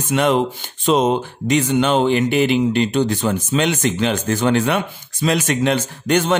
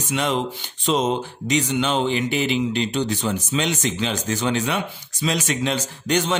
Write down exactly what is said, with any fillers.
nerve. So this nerve entering into this one, smell signals. This one is the smell signals. This one